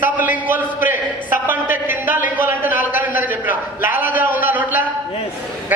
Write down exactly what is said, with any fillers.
Sub lingual spray. Sub అంటే కింద, lingual అంటే నాలుగు. ఇందాక చెప్పిన లాలాజలం ఉందా నోట్ల?